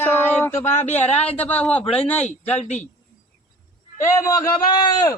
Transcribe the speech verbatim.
તો બા બેરા તો બા હોભળે નહીં જલ્દી એ મોગા બા